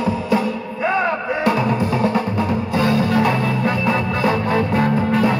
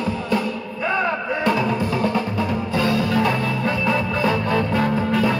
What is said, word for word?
(no speech)